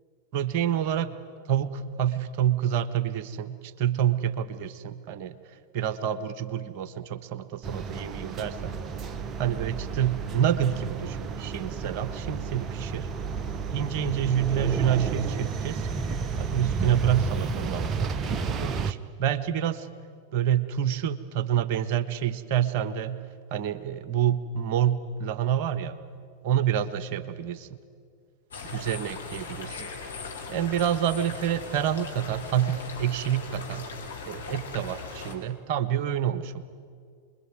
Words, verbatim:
Protein olarak tavuk, hafif tavuk kızartabilirsin. Çıtır tavuk yapabilirsin. Hani biraz daha abur cubur gibi olsun. Çok salata salata yemeyeyim dersen. Hani böyle çıtır nugget gibi düşün. Şinitsel al, şinitseli pişir. İnce ince jüller, jülaş kes. Üstüne bırak salatanın. Belki biraz böyle turşu tadına benzer bir şey istersen de hani bu mor lahana var ya, onu biraz da şey yapabilirsin. Üzerine ekleyebilirsin. Hem biraz daha böyle ferahlık katar, hafif ekşilik katar. Et de var içinde. Tam bir öğün olmuş o.